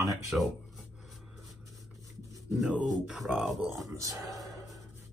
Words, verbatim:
on it, so no problems.